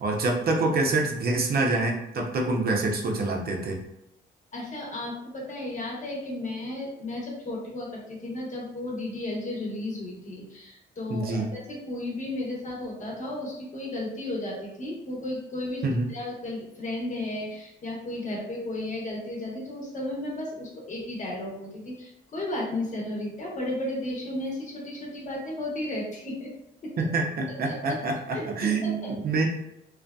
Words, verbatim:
और जब तक वो कैसेट्स घिस ना जाए तब तक उन कैसेट्स को चलाते थे। अच्छा, आपको पता है, याद है कि मैं मैं जब छोटी हुआ करती थी ना, जब वो डीडीएलजे रिलीज हुई थी, तो जी। जैसे कोई भी मेरे साथ होता था, उसकी कोई गलती हो जाती थी, वो कोई कोई भी हम्म। मेरा फ्रेंड है या कोई घर पे कोई है, गलती हो जाती, तो उस समय मैं बस उसको एक ही डायलॉग बोलती थी, कोई बात नहीं सेनोरिटा, बड़े बड़े देशों में ऐसी छोटी छोटी बातें होती रहती हैं। नहीं,